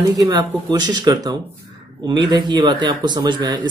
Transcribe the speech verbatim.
की मैं आपको कोशिश करता हूँ। उम्मीद है कि ये बातें आपको समझ में आए।